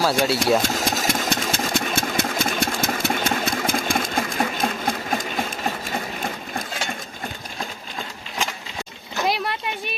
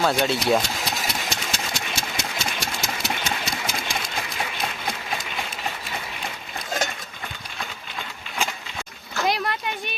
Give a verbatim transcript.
માં ચડી ગયા. જય માતાજી.